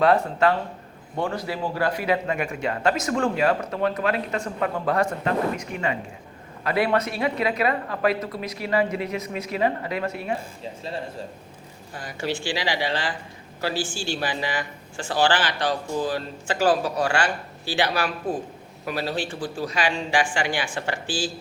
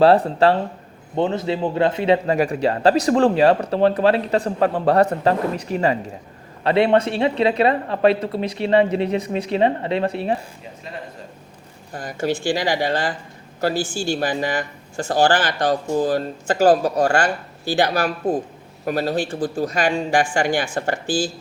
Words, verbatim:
bahas tentang bonus demografi dan tenaga kerjaan. Tapi sebelumnya, pertemuan kemarin kita sempat membahas tentang kemiskinan. Kira. Ada yang masih ingat kira-kira apa itu kemiskinan, jenis-jenis kemiskinan? Ada yang masih ingat? Ya, silakan Azwar. Uh, kemiskinan adalah kondisi di mana seseorang ataupun sekelompok orang tidak mampu memenuhi kebutuhan dasarnya seperti